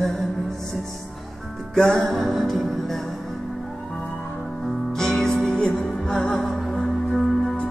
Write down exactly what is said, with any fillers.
Resist the guiding light, gives me the power